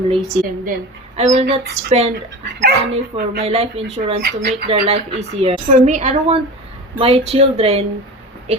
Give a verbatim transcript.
lazy, and then I will not spend money for my life insurance to make their life easier. For me, I don't want my children